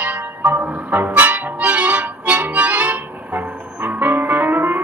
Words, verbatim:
(no speech)